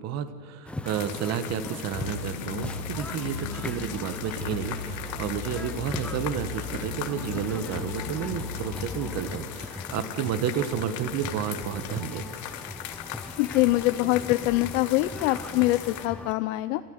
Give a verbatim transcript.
बहुत अ, सलाह की आपकी सराहना करता हूँ क्योंकि देखिए ये सब चीज़ें मेरे दिमाग में थी नहीं और मुझे अभी बहुत ऐसा भी महसूस कर रहा है कि अपने जीवन में उतारूँगा तो मैं इस समस्या से निकल जाऊँ। आपकी मदद और समर्थन के लिए बहुत-बहुत धन्यवाद। जी, मुझे बहुत प्रसन्नता हुई कि आपको मेरा सुझाव काम आएगा।